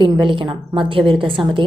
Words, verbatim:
പിൻവലിക്കണം. മദ്യവിരുദ്ധ സമിതി